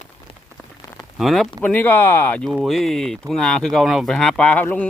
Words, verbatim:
เอาละครับวันนี้ก็อยู่ที่ทุ่งนาคือเราไปหาปลาครับลง